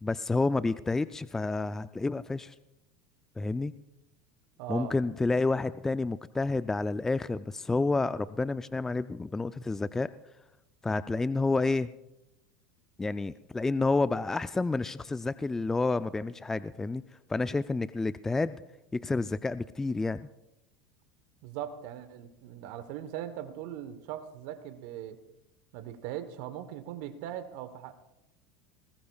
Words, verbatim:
بس هو ما بيجتهدش فهتلاقيه بقى فاشل. فاهمني؟ اه. ممكن تلاقي واحد تاني مجتهد على الاخر بس هو ربنا مش نايم عليه بنقطة الذكاء، فهتلاقيه ان هو ايه، يعني تلاقيه ان هو بقى احسن من الشخص الذكي اللي هو ما بيعملش حاجة. فاهمني؟ فانا شايف ان الاجتهاد يكسب الذكاء بكتير يعني. بالظبط، يعني ال- على سبيل المثال انت بتقول شخص ذكي ب... ما بيجتهدش، هو ممكن يكون بيجتهد او في حق